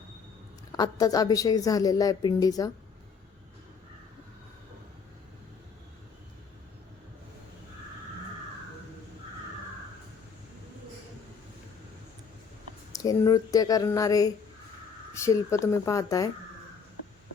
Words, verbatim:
आत्ताच अभिषेक झालेला आहे पिंडीचा. हे नृत्य करणारे शिल्प तुम्ही पाहताय.